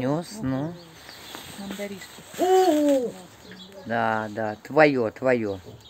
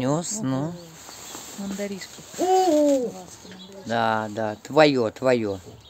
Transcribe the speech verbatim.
Нес, ну. Мандаришка. Да, да, твое, твое.